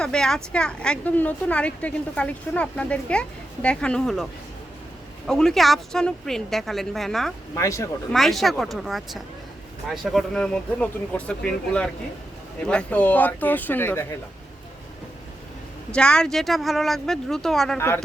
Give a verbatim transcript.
তবে আজকে একদম নতুন আরেকটা কিন্তু কালেকশন আপনাদেরকে দেখানো হলো। ওগুলো কি আফসানু প্রিন্ট দেখালেন ভাই না? মাইশা কটন। মাইশা কটন, আচ্ছা মাইশা কটনের মধ্যে নতুন করছে প্রিন্টগুলো আর কি। এবার তো কত সুন্দর দেখাইলাম। যার যেটা ভালো লাগবে দ্রুত অর্ডার করতে